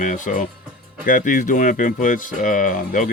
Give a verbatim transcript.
man. So got these dual amp inputs. Uh, they'll get